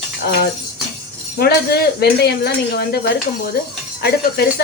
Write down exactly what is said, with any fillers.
மிளகு வெந்தயம்லாம் நீங்கள் வந்து வறுக்கும் போது அடுப்பை பெருசாக